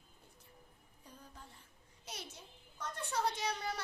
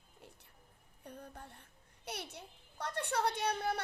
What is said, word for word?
এই যে কত সহজে আমরা